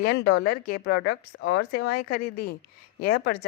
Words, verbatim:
Billion dollar के products और सेवाएं खरीदी। यह